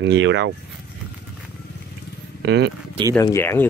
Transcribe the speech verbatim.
nhiều đâu. Ừ, chỉ đơn giản như